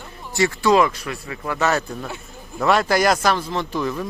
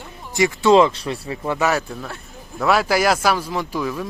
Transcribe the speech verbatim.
тік-ток щось викладаєте. Давайте я сам змонтую. Ви